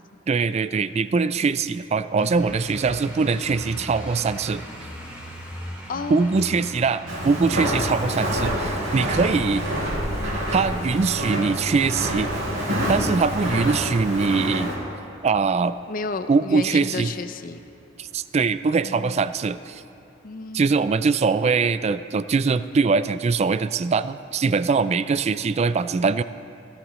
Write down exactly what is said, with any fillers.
对对对，你不能缺席，好，好像我的学校是不能缺席超过三次，无辜缺席啦，无辜缺席超过三次，你可以，他允许你缺席，但是他不允许你啊、没有无辜缺原因的席，缺席。对，不可以超过三次，就是我们就所谓的，就是对我来讲，就所谓的子弹，基本上我每一个学期都会把子弹用。